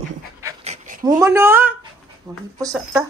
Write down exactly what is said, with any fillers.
Mumana? Pasak ta.